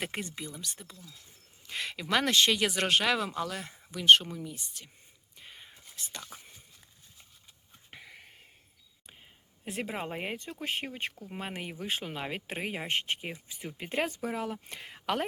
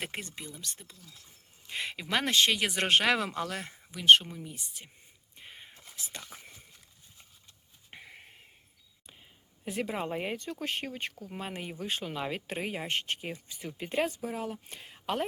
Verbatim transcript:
такий з білим стеблом. І в мене ще є з рожевим, але в іншому місці. Ось так. Зібрала я і цю кущівочку, в мене і вийшло навіть три ящички, всю підряд збирала. Але